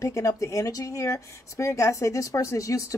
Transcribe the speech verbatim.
picking up the energy here. Spirit guide say this person is used to